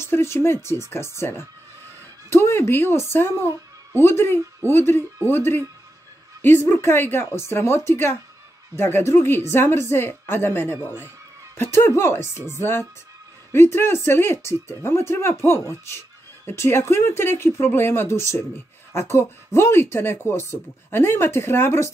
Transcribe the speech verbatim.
možete reći medicinska scena. To je bilo samo udri, udri, udri, izbrukaj ga, osramoti ga, da ga drugi zamrze, a da mene vole. Pa to je bolesno, znate. Vi treba se liječite, vama treba pomoć. Znači, ako imate neki problema duševni, ako volite neku osobu, a nemate hrabrosti